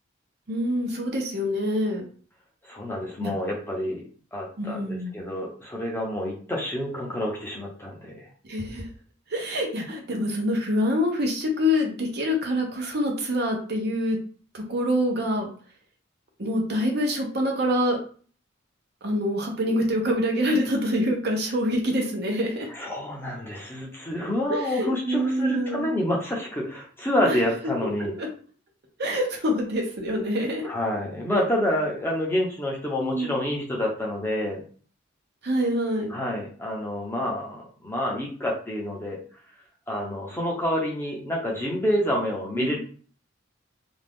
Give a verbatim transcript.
うーん、そうですよね。そうなんです。だもうやっぱりあっうたんですけん。ど、それがもう行った瞬間から起きてしまったんで。いや、でもその不安を払拭できるからこそのツアーっていうところが、もうだいぶ初っ端からあの、ハプニングというか裏切られたというか、衝撃ですね。そうなんです。つ不安を払う拭するためーん。にまさしくツアーでやったのに。そうですよね。はい。まあ、ただ、あの、現地の人ももちうん。ろんいい人だったので。はいはい。はい、あの、まあ、まあ、いっかっていうので、あの、その代わりになんかジンベエザメを見れ